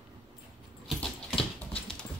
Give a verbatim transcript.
(no speech)